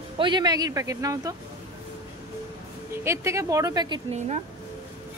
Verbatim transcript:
ওই যে ম্যাগির প্যাকেট নাও তো, এর থেকে বড় প্যাকেট নেই না?